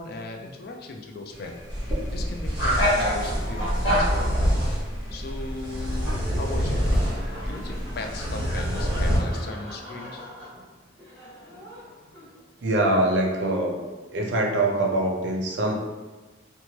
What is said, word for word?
uh, interaction to those pets. This can be quite so using pets as external screens. Yeah, like uh, if I talk about in some